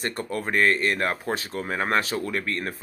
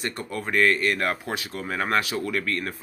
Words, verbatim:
Sick up over there in uh, Portugal, man. I'm not sure who they beat in the